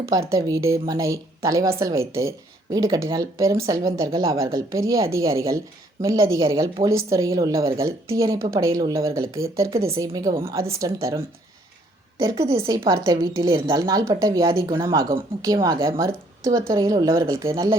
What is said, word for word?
பார்த்த வீடு மனை தலைவாசல் வைத்து வீடு கட்டினால் பெரும் செல்வந்தர்கள் ஆவார்கள். பெரிய அதிகாரிகள், மில் அதிகாரிகள், போலீஸ் துறையில் உள்ளவர்கள், தீயணைப்பு படையில் உள்ளவர்களுக்கு தெற்கு திசை மிகவும் அதிர்ஷ்டம் தரும். தெற்கு திசை பார்த்த வீட்டில் இருந்தால் நாள்பட்ட வியாதி குணமாகும். முக்கியமாக மருத்துவத்துறையில் உள்ளவர்களுக்கு நல்ல